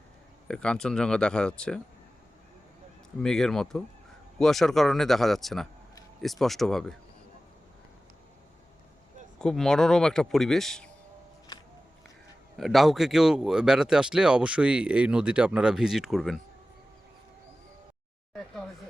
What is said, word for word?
কাঞ্চনজঙ্ঘা দেখা যাচ্ছে মেঘের মতো, কুয়াশার কারণে দেখা যাচ্ছে না স্পষ্টভাবে। খুব মনোরম একটা পরিবেশ। ডাহুকে কেউ বেড়াতে আসলে অবশ্যই এই নদীটা আপনারা ভিজিট করবেন।